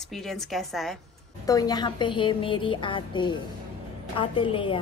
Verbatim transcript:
Experience कैसा है। तो यहाँ पे है मेरी आते आते ले